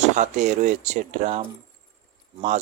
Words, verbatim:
হাতে রয়েছে ড্রাম, মাছ